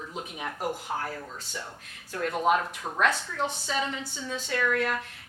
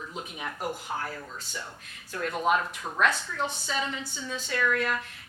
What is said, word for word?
We're looking at Ohio or so. So we have a lot of terrestrial sediments in this area,